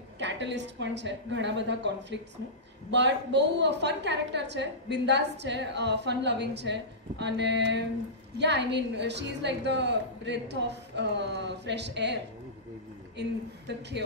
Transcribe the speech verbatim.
catalyst પણ છે ઘણા બધા કોન્ફ્લિક્ટ્સનું, બટ બહુ ફન કેરેક્ટર છે, બિંદાસ છે, ફન લવિંગ છે અને યા I mean she is like the breath of fresh air in the